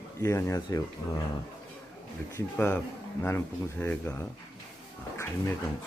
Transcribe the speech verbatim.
예, 안녕하세요. 어, 김밥 나는 붕세가 갈매동